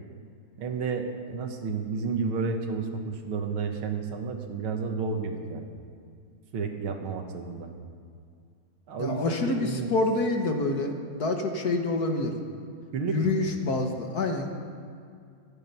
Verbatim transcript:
Hem de nasıl diyeyim bizim gibi böyle çalışma koşullarında yaşayan insanlar için biraz da zor bir ritüel. Sürekli yapmamak zorunda. Ya o Ya yüzden aşırı bir dediğim gibi spor değil de böyle daha çok şey de olabilir. günlük mü? Yürüyüş bazlı. Aynen.